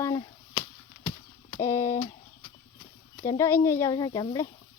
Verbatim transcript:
nè ê chấm cho anh người giàu sao chấm đi